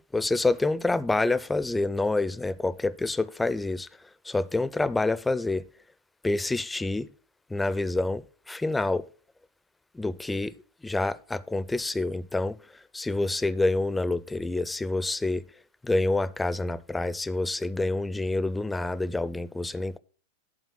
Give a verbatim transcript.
Você só tem um trabalho a fazer, nós, né? Qualquer pessoa que faz isso, só tem um trabalho a fazer: persistir na visão final do que já aconteceu. Então, se você ganhou na loteria, se você ganhou a casa na praia, se você ganhou um dinheiro do nada de alguém que você nem